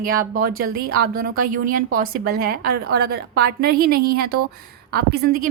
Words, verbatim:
आप बहुत जल्दी आप दोनों का यूनियन पॉसिबल है। और अगर पार्टनर ही नहीं है तो आपकी ज़िंदगी